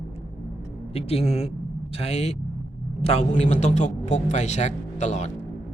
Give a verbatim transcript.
จริงๆใช้เตาพวกนี้มันต้องพกพกไฟแช็กตลอด